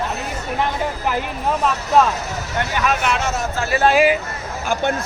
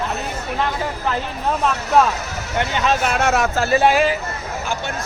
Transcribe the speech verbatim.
आणि कुणाकडे काही न मागता त्यांनी हा गाडा चाललेला आहे. आपण